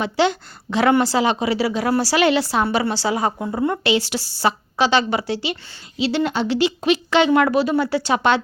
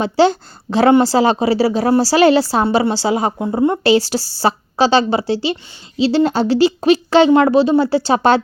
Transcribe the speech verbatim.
ಮತ್ತು ಗರಂ ಮಸಾಲ ಹಾಕೋರಿದ್ರೆ ಗರಂ ಮಸಾಲ ಇಲ್ಲ ಸಾಂಬಾರು ಮಸಾಲ ಹಾಕ್ಕೊಂಡ್ರು ಟೇಸ್ಟ್ ಸಕ್ಕತ್ತಾಗಿ ಬರ್ತೈತಿ. ಇದನ್ನು ಅಗದಿ ಕ್ವಿಕ್ಕಾಗಿ ಮಾಡ್ಬೋದು ಮತ್ತು ಚಪಾತಿ